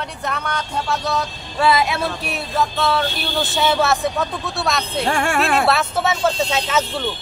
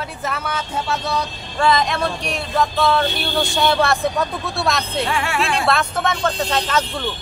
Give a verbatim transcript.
জামাত হেফাজত এমনকি ডক্টর ইউনূস সাহেব আছে, কত কুতুব আছে, তিনি বাস্তবায়ন করতে চায় কাজগুলো।